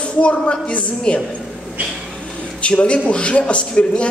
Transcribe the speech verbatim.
форма измены. Человек уже оскверняет